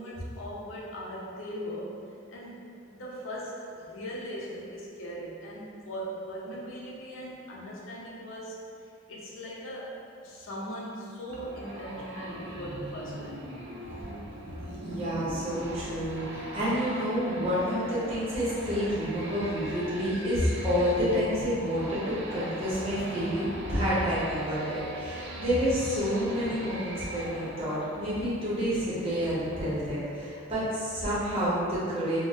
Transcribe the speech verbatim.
moments awkward are they were, and the first real lesson is caring and vul- vulnerability and understanding was, it's like a someone so intentionally for the first time. Yeah, so true. And you know, one of the things I still remember vividly is all the times I wanted to confess my feeling that I never did. There were so many moments when I thought maybe today's the day I'll tell them, but somehow the courage